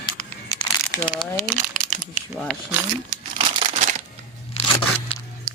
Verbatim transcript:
Joy dishwashing.